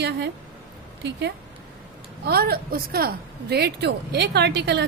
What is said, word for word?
किया है, ठीक है। और उसका रेट जो एक आर्टिकल का